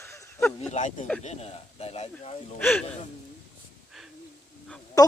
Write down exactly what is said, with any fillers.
มีหลายตื่นด้วยนะได้หลายกิโล